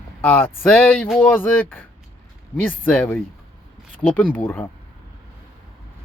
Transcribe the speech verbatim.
А цей возик місцевий, з Клопенбурга.